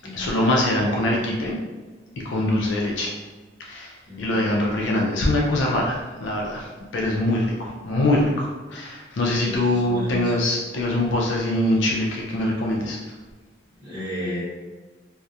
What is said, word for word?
Solo maceran con arequipe y con dulce de leche y lo dejan refrigerando. Es una cosa rara, la verdad, pero es muy rico, muy rico. No sé si tú tengas, tengas un postre así en Chile que, que me recomiendes.